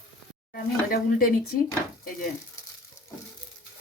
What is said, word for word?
আমি এটা উল্টে নিচ্ছি। এই যে